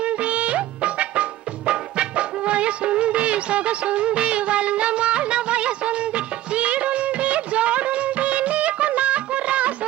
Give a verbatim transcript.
వయసుంది సొగసుంది వల్ల మాన వయసుంది ఈడుంది జోడుంది నీకు నాకు రాసు